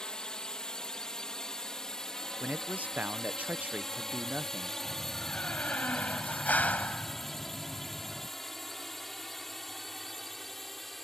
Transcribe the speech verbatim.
when it was found that treachery could do nothing.